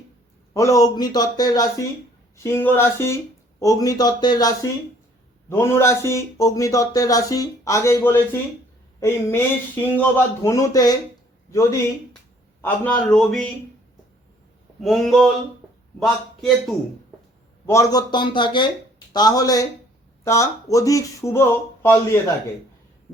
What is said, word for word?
হলো অগ্নিতত্ত্বের রাশি, সিংহ রাশি অগ্নিতত্ত্বের রাশি, ধনু রাশি অগ্নিতত্ত্বের রাশি। আগেই বলেছি এই মেষ, সিংহ বা ধনুতে যদি আপনার রবি, মঙ্গল বা কেতু বর্গোত্তম থাকে তাহলে তা অধিক শুভ ফল দিয়ে থাকে।